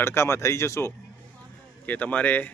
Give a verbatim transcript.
તડકામાં થઈ જશો કે તમારે